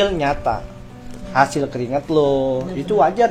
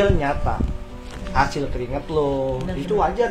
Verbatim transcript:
Ternyata hasil keringat lo itu wajar.